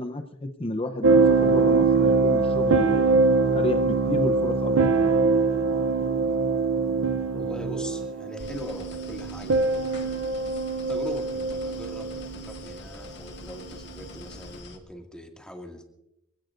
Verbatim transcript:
أنا معاك في حتّة إن الواحد لو سافر برّه مصر هيكون الشغل أريح بكتير والفرص أكتر. والله بُص، يعني حلوة وكل حاجة، تجربة كنت باجرّب، جرّب هنا أو لو أنت سافرت مثلًا ممكن ت تحاول